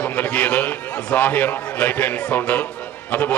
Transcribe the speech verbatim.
നൽകിയത് Shahir light and sound. അതുപോലെ